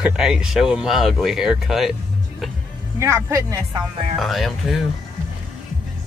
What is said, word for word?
I ain't showing my ugly haircut. You're not putting this on there. I am too.